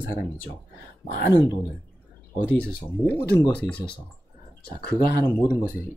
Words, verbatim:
사람이죠. 많은 돈을 어디에 있어서 모든 것에 있어서 자 그가 하는 모든 것에